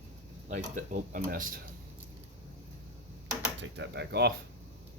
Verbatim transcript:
like that. Oh, I missed. Take that back off.